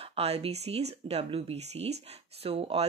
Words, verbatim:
R B Cs, W B Cs. So all